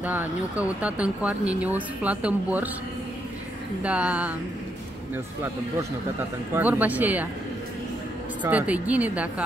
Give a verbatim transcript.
Da, ne-au căutat în coarne, ne-au suflat în borș. Da. Ne-au suflat în borș, ne-au căutat în coarne. Vorba și ea. Stă tăghine, dacă